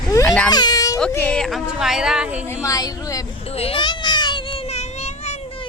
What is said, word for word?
आणि आम्ही ओके आमची मायरा आहे, मायरू आहे, बिट्टू आहे.